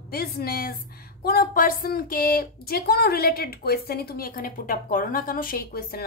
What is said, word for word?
business, কোনো পার্সনকে যে কোনো রিলেটেড কোয়েশ্চেনই তুমি এখানে পুট আপ করো না কেন, সেই কোয়েশ্চেনের